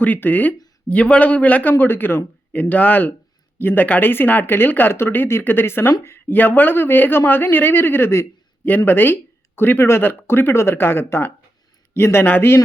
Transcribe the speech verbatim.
குறித்து இவ்வளவு விளக்கம் கொடுக்கிறோம் என்றால் இந்த கடைசி நாட்களில் கர்த்தருடைய தீர்க்க தரிசனம் எவ்வளவு வேகமாக நிறைவேறுகிறது என்பதை குறிப்பிடுவதற் குறிப்பிடுவதற்காகத்தான். இந்த நதியின்